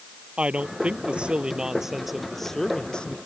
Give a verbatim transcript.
I don't think the silly nonsense of the servants